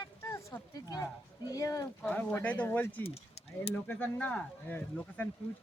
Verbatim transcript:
সত্যি কি ইয়ে ওটাই তো বলছি এই লোকেশন না লোকেশন